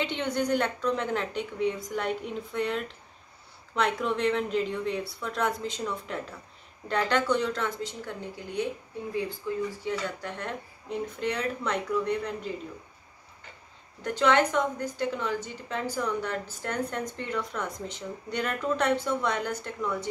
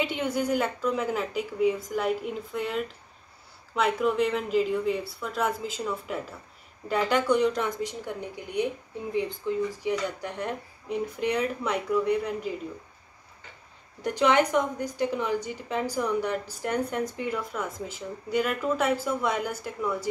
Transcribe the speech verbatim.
It uses electromagnetic waves like infrared, microwave and radio waves for transmission of data. Data को जो transmission करने के लिए इन waves को यूज़ किया जाता है, infrared, microwave and radio. The choice of this technology depends on the distance and speed of transmission. There are two types of wireless technology.